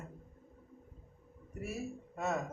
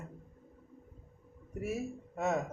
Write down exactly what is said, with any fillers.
three, ah.